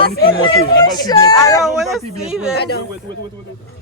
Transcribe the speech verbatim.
I don't want to see this. I don't. Wait, wait, wait, wait, wait.